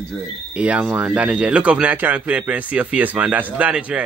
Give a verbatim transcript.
Dread. Yeah, man, Danny Dread. Look up now, I can't play and see your face, man. That's yeah. Danny Dread.